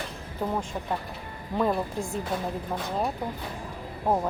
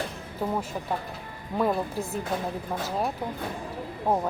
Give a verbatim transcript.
тому що так мило призібране від манжету. О,